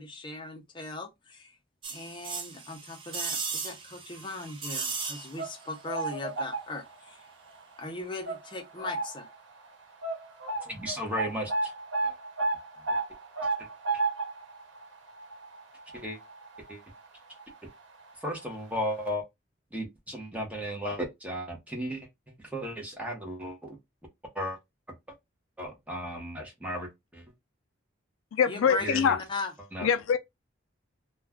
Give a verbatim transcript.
share and tell. And on top of that, we got Coach Yvonne here, as we spoke earlier about her. Are you ready to take the mic, sir? Thank you so very much. First of all, the some jumping in like, uh, can you please add the little or um my You're breaking up. No. You're breaking